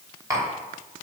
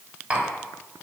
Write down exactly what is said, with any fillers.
(no speech)